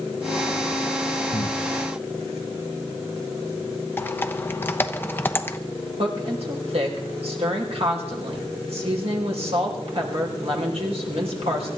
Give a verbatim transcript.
Cook until thick, stirring constantly, seasoning with salt, pepper, lemon juice, minced parsley,